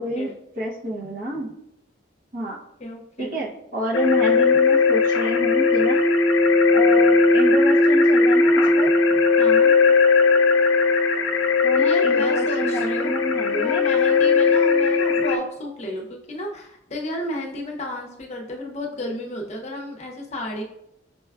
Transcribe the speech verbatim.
कोई स्ट्रेस नहीं हो ना। हाँ ठीक है। और मेहंदी में मैं सोच रही हूँ कि ना इंडो वेस्टर्न चल रहा है ना आजकल। मेहंदी में ना मैं फ्रॉक सूट ले लूँ, क्योंकि ना देखिए यार मेहंदी में डांस भी करते हैं फिर बहुत गर्मी में होता है, अगर हम ऐसे साड़ी